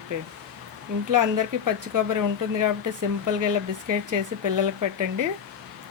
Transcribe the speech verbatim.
okay, ఇంట్లో అందరికీ పచ్చి కొబ్బరి ఉంటుంది కాబట్టి సింపుల్గా ఇలా బిస్కెట్ చేసి పిల్లలకు పెట్టండి,